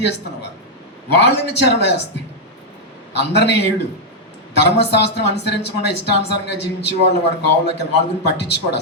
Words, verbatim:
చేస్తున్న వారు వాళ్ళని చెరలేస్తాయి. అందరినీ ఏడు ధర్మశాస్త్రం అనుసరించకుండా ఇష్టానుసారంగా జీవించే వాళ్ళు వాడు కావాలకి వాళ్ళ గురించి పట్టించుకోవడం